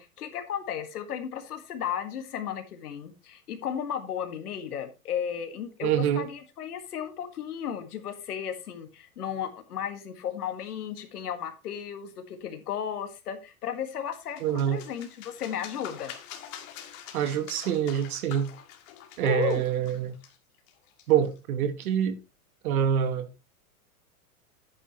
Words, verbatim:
O que que acontece? Eu tô indo pra sua cidade semana que vem, e como uma boa mineira, é, em- eu Uhum. gostaria de conhecer um pouquinho de você, assim, num- mais informalmente, quem é o Matheus, do que que ele gosta, pra ver se eu acerto no Uhum. presente. Você me ajuda? Ajudo sim, ajudo sim. Uhul! É, bom, primeiro que ah,